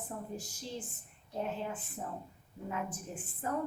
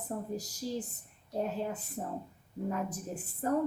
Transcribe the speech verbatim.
Ação V X é a reação na direção